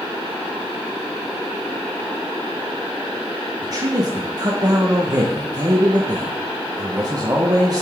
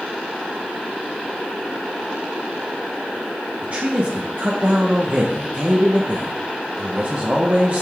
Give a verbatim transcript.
The tree has been cut down already, carried in the back, and what is always